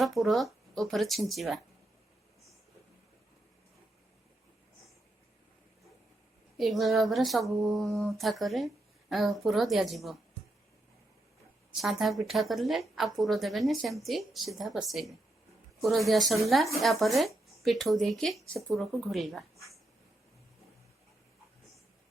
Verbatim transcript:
ପୁର ଉପରେ ଛିଞ୍ଚିବା। ଏଇଭଳି ଭାବରେ ସବୁ ଥାକରେ ପୁର ଦିଆଯିବ। ସାଧା ପିଠା କଲେ ଆଉ ପୁର ଦେବେନି, ସେମିତି ସିଧା ବସେଇବେ। ପୁର ଦିଆ ସରିଲା, ୟାପରେ ପିଠଉ ଦେଇକି ସେ ପୁରକୁ ଘୋଡ଼େଇବା।